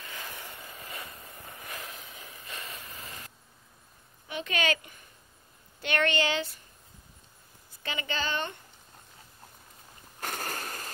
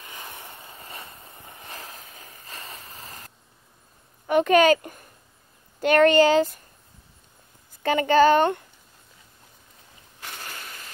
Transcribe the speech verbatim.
Okay, there he is. It's gonna go.